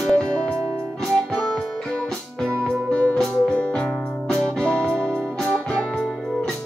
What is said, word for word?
(no speech)